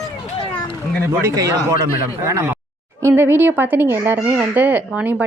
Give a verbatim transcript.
முடி கையில் போட மேடம் வேணாமா. இந்த வீடியோ பார்த்து நீங்கள் எல்லாருமே வந்து வாணியம்பாடி